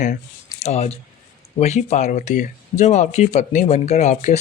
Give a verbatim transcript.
हैं। आज वही पार्वती है, जब आपकी पत्नी बनकर आपके